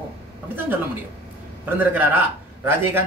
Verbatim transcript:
அப்படித்தான் சொல்ல முடியும். பிறந்திருக்கிறாரா? ராஜீவ்காந்தி